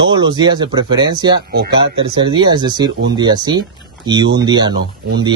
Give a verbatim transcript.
todos los días de preferencia o cada tercer día, es decir, un día sí y un día no. Un día